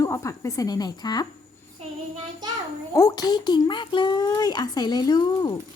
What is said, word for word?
ลูกเอาผักไปใส่ไหนๆครับใส่ในน้ำเจ้าโอเคเก่งมากเลยอ่ะใส่เลยลูก